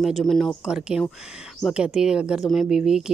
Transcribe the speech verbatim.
मैं जो मैं नॉक करके हूँ। वह कहती है अगर तुम्हें बीवी की